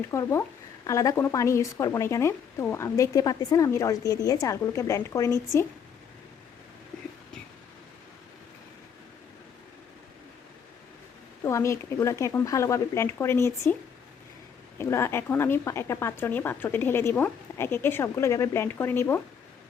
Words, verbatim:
করব, আলাদা কোনো পানি ইউজ করব না এখানে। তো দেখতে পাচ্ছেন আমি রস দিয়ে দিয়ে চালগুলোকে ব্লেন্ড করে নিচ্ছি। তো আমি এগুলোকে এখন ভালোভাবে ব্লেন্ড করে নিয়েছি। এগুলো এখন আমি একটা পাত্র নিয়ে পাত্রতে ঢেলে দিব, এক একে সবগুলো এভাবে ব্লেন্ড করে নিব।